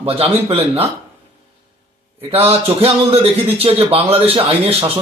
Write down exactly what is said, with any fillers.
বা জামিন পেলেন না, এটা চোখে আঙুল দিয়ে দেখিয়ে দিচ্ছে যে বাংলাদেশে আইনের শাসন